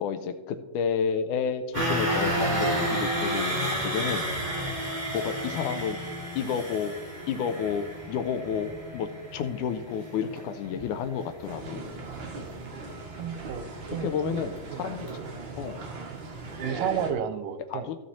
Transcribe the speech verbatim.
뭐 이제 그때의 최근에 저희 사람들의 얘기를 들으면은 뭐가 이 사람은 이거고 이거고 요거고 뭐 종교이고 뭐 이렇게까지 얘기를 하는 것 같더라고. 어, 이렇게 보면은 사람들이 어, 의상화를 하는 거. 아주